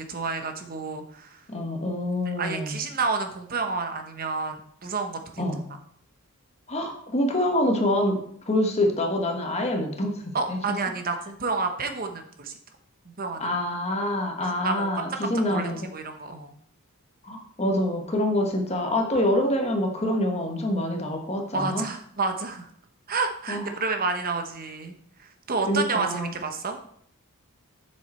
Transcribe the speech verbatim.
좋아해가지고 어, 아예 어, 귀신 나오는 공포 영화 아니면 무서운 것도 어. 괜찮아. 헉, 공포 영화도 좋아 볼 수 있다고? 나는 아예 못 어 보는데. 아니 아니 나 공포 영화 빼고는 볼 수 있다. 공포 영화는 아, 귀신 나고 아, 귀신 깜짝깜짝 나오는 거. 놀래키고 이런 거. 어. 맞아. 그런 거 진짜. 아, 또 여름 되면 막 그런 영화 엄청 많이 나올 것 같지 맞아 않아? 맞아. 아, 여름에 많이 나오지. 또 어떤 영화 재밌게 그니까. 봤어?